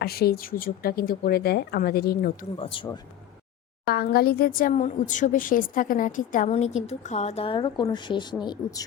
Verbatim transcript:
আর সেই সুযোগটা কিন্তু করে দেয় আমাদের এই নতুন বছর। বাঙালিদের যেমন উৎসবের শেষ থাকে না, ঠিক তেমনই কিন্তু খাওয়া দাওয়ারও কোনো শেষ নেই। উৎসব